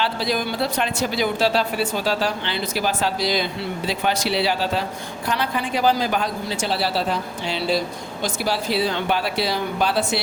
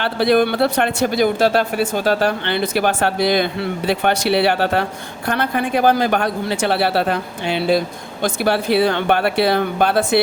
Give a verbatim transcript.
सात बजे मतलब साढ़े छः बजे उठता था, फ्रेश होता था एंड उसके बाद सात बजे ब्रेकफास्ट ले जाता था। खाना खाने के बाद मैं बाहर घूमने चला जाता था एंड उसके बाद फिर बारह के बारह से